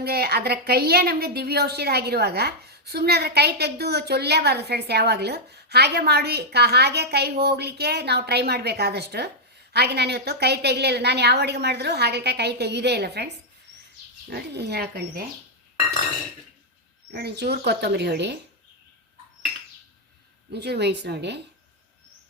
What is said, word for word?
ನಮಗೆ ಅದರ ಕೈಯೇ ನಮಗೆ ದಿವ್ಯ ಔಷಧ ಆಗಿರುವಾಗ ಸುಮ್ಮನೆ ಅದರ ಕೈ ತೆಗೆದು ಚೊಲ್ಲೇಬಾರ್ದು ಫ್ರೆಂಡ್ಸ್. ಯಾವಾಗಲೂ ಹಾಗೆ ಮಾಡಿ ಹಾಗೆ ಕೈ ಹೋಗಲಿಕ್ಕೆ ನಾವು ಟ್ರೈ ಮಾಡಬೇಕಾದಷ್ಟು. ಹಾಗೆ ನಾನು ಇವತ್ತು ಕೈ ತೆಗಲಿಲ್ಲ. ನಾನು ಯಾವ ಅಡುಗೆ ಮಾಡಿದ್ರು ಹಾಗಲಕಾಯಿ ಕೈ ತೆಗೆಯೋದೇ ಇಲ್ಲ ಫ್ರೆಂಡ್ಸ್. ನೋಡಿ ನೀನು ಹೇಳ್ಕೊಂಡಿದೆ ನೋಡಿ. ಚೂರು ಕೊತ್ತಂಬರಿ ಹೊಡಿ, ಒಂಚೂರು ಮೆಣಸು ನೋಡಿ,